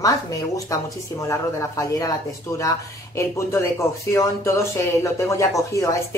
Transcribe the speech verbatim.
Más me gusta muchísimo el arroz de la fallera, la textura, el punto de cocción, todo se lo tengo ya cogido a este